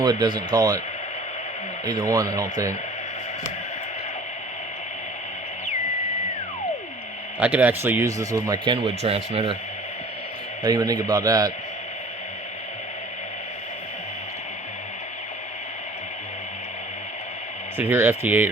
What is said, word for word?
Wood doesn't call it either one, I don't think. I could actually use this with my Kenwood transmitter. I didn't even think about that. Should hear F T eight